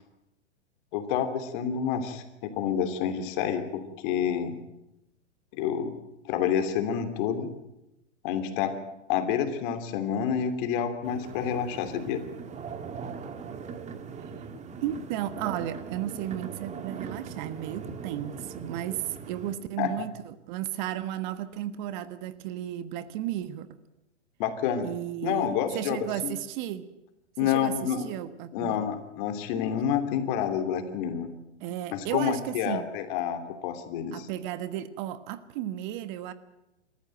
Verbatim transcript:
Eu estava precisando de umas recomendações de série, porque eu trabalhei a semana toda, a gente tá à beira do final de semana e eu queria algo mais para relaxar, sabia? Então, olha, eu não sei muito se é pra relaxar, é meio tenso, mas eu gostei muito. Lançaram uma nova temporada daquele Black Mirror. Bacana. Não, eu E gosto você de algo chegou a assim. assistir? Você chegou a Não, assistir? não, a- a- não, não assisti nenhuma temporada do Black Mirror. É, Mas eu como acho é que que é a, assim, pe- a proposta a deles? pegada dele, ó, a primeira eu